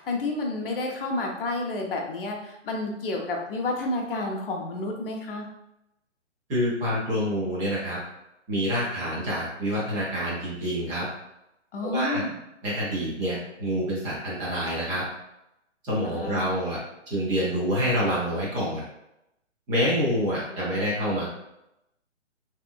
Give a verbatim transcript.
ทั้งที่มันไม่ได้เข้ามาใกล้เลยแบบเนี้ยมันเกี่ยวกับวิวัฒนาการของมนุษย์ไหมคะคือความกลัวงูเนี่ยนะครับมีรากฐานจากวิวัฒนาการจริงๆครับอ๋อเพราะว่าในอดีตเนี่ยงูเป็นสัตว์อันตรายนะครับสมองเราค่ะอะจึงเรียนรู้ให้ระวังเอาไว้ก่อนแม้งูอะจะไม่ได้เข้ามา